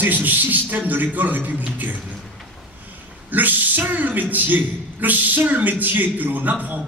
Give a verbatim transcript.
C'est ce système de l'école républicaine. Le seul métier, le seul métier que l'on n'apprend